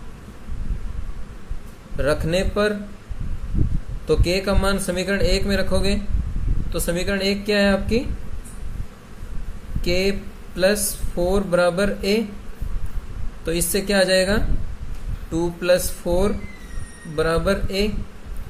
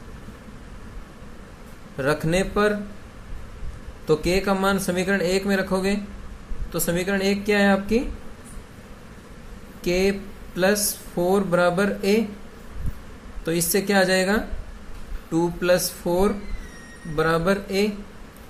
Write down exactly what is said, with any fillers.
रखने पर तो k का मान समीकरण एक में रखोगे तो समीकरण एक क्या है आपकी, k प्लस फोर बराबर a, तो इससे क्या आ जाएगा, टू प्लस फोर बराबर a।